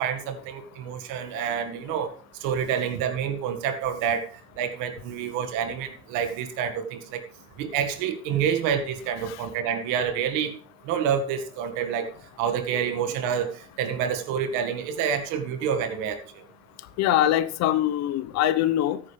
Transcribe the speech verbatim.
find something emotion and you know storytelling, the main concept of that, like when we watch anime, like these kind of things, like we actually engage by this kind of content, and we are really you know love this content, like how the care emotion are telling by the storytelling is the actual beauty of anime actually. Yeah, like some I don't know.